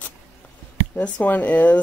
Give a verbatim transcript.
This one is